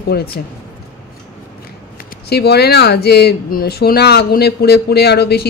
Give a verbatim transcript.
করেছে। সেই বলে না যে সোনা আগুনে পুড়ে পুড়ে আরো বেশি